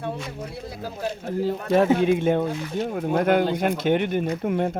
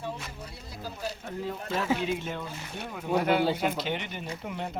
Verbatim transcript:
ત્યાં गिरी गया और मैं तो खेरी दिन है तो मैं